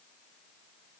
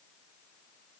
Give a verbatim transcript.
(no speech)